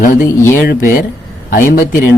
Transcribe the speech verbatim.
அதாவது ஏழு பேர் ஐம்பத்தி ரெண்டு